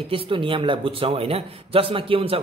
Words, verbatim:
त्यस्तो नियमलाई बुझ्छौं हैन, जसमा के हुन्छ